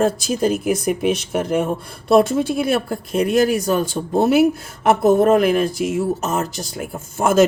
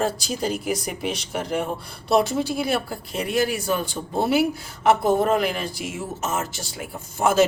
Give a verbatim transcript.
अच्छी तरीके से पेश कर रहे हो तो ऑटोमेटिकली आपका कैरियर इज ऑल्सो बूमिंग। आपका overall energy, you are just like a father